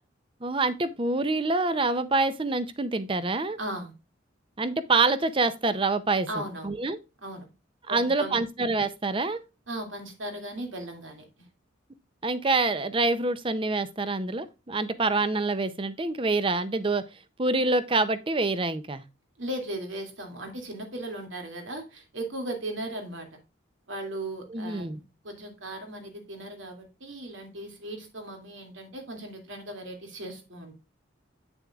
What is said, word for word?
ఓహో! అంటే పూరీలో రవ పాయసం నంచుకొని తింటారా? ఆ! అంటే పాలతో చేస్తారు రవ పాయసం. అవునవును. అవునా? అవును. అందులో కొంచెం పంచదార వేస్తారా? ఆ! పంచదార గాని, బెల్లం గాని. ఇంకా డ్రై ఫ్రూట్స్ అన్నీ వేస్తారా అందులో? అంటే పరమాన్నంలో వేసినట్టు ఇంక వేయరా? అంటే దో పూరీలోకి కాబట్టి వేయరా ఇంకా? లేదు లేదు వేస్తాము. అంటే చిన్న పిల్లలుంటారు గదా! ఎక్కువగా తినరనమాట. వాళ్ళు హుహు. ఆహ్, కొంచెం కారం అనేది తినరు గాబట్టి, ఇలాంటి స్వీట్స్‌తో మమ్మీ ఏంటంటే కొంచెం డిఫరెంట్‌గా వెరైటీస్ చేస్తూ ఉంటుంది.